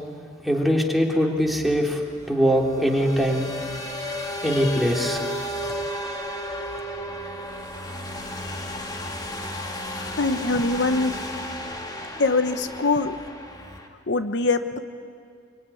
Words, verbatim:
Every state would be safe to walk anytime, any place. And everyone, every school would be a